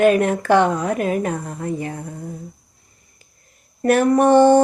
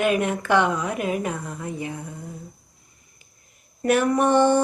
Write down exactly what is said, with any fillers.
कारणकारणाय नमो